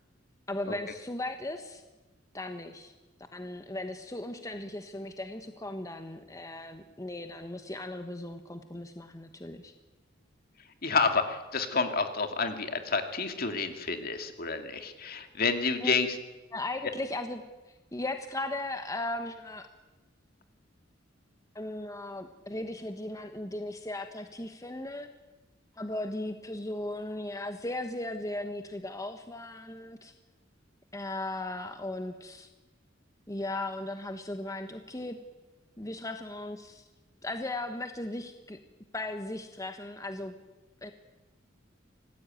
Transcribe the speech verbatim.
Aber wenn's Okay. zu weit ist, dann nicht. Dann wenn es zu umständlich ist für mich, da hinzukommen, dann, ähm, ne, dann muss die andere Person Kompromiss machen, natürlich. Ja, aber das kommt auch drauf an, wie attraktiv du den findest oder nicht. Wenn du Ne, denkst ja eigentlich also, jetzt grade, ähm ähm, äh, rede ich mit jemandem, den ich sehr attraktiv finde, aber die Person, ja, sehr, sehr, sehr niedriger Aufwand. Äh, und ja, und dann habe ich so gemeint: „Okay, wir treffen uns“ also, er möchte sich g bei sich treffen, also, äh